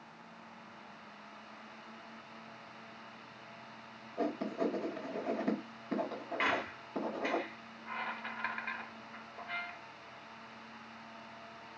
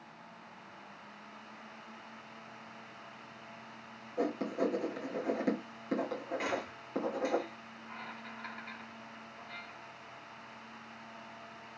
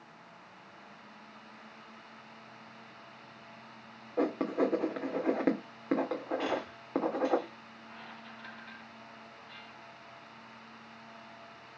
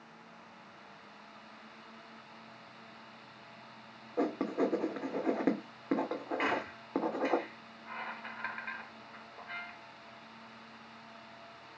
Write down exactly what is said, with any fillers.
(no speech)